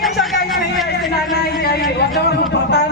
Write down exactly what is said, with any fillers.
Sa kanya nangyayari si nanay, huwag ka magpapatalo.